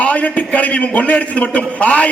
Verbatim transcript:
ஆயிரத்தி கருவியும் கொள்ளையடிச்சது மட்டும்